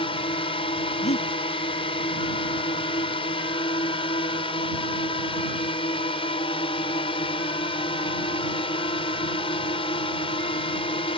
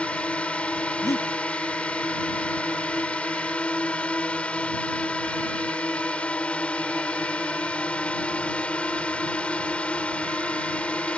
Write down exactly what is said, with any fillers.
(no speech)